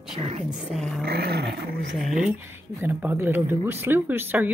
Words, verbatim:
Chuck and Sally and Jose. You're going to bug little Loose. Loose, are you?